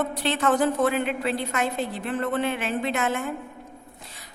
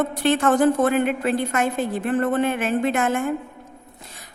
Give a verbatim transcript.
Three thousand four hundred twenty five है, ये भी हम लोगों ने रेंट भी डाला है।